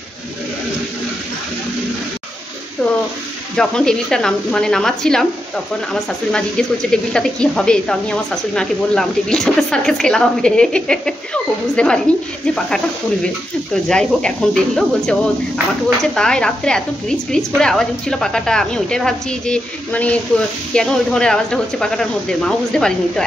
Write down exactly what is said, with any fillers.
তো যখন টেবিলটা নাম মানে নামাচ্ছিলাম তখন আমার শাশুড়ি মা জিজ্ঞেস করছে টেবিলটাতে কী হবে। তো আমি আমার শাশুড়ি মাকে বললাম টেবিলটাতে সার্কাস খেলা হবে। ও বুঝতে পারিনি যে পাখাটা খুলবে। তো যাই হোক এখন দেখলো, বলছে ও আমাকে বলছে তাই রাত্রে এত ক্রিচ ক্রিচ করে আওয়াজ উঠছিল পাখাটা, আমি ওইটাই ভাবছি যে মানে কেন ওই ধরনের আওয়াজটা হচ্ছে পাখাটার মধ্যে, মাও বুঝতে পারিনি। তো